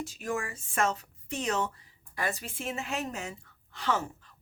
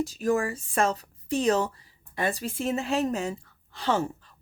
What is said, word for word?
yourself feel, as we see in the Hangman, hung.